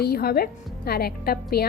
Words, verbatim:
এই হবে। আর একটা পেঁয়াজ